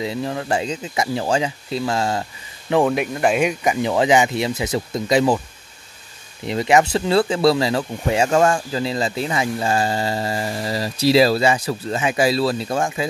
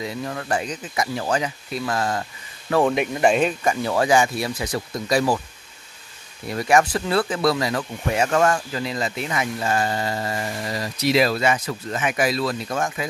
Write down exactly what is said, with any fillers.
để nó đẩy cái, cái cạnh nhỏ ra. Khi mà nó ổn định, nó đẩy hết cái cạnh nhỏ ra thì em sẽ sục từng cây một. Thì với cái áp suất nước cái bơm này nó cũng khỏe các bác, cho nên là tiến hành là chia đều ra sục giữa hai cây luôn thì các bác thấy